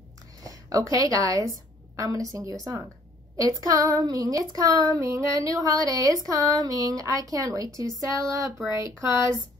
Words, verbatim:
Okay, guys, I'm gonna sing you a song. It's coming, it's coming, a new holiday is coming. I can't wait to celebrate, cause